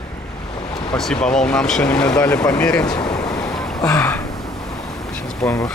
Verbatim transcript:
Спасибо волнам, что они мне дали померить. Сейчас будем выходить.